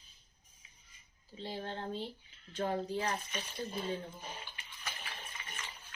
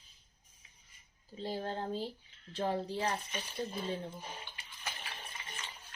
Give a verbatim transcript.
তুলে এবার আমি জল দিয়ে আস্তে আস্তে গুলে নেব।